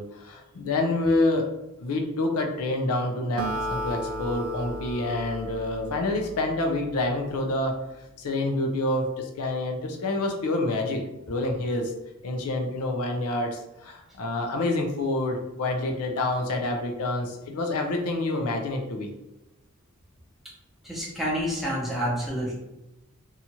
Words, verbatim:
Then we, we took a train down to Naples to explore Pompeii and uh, finally spent a week driving through the serene beauty of Tuscany. And Tuscany was pure magic, rolling hills, ancient, you know, vineyards, uh, amazing food, quiet little towns at every turn. It was everything you imagine it to be. Tuscany sounds absolute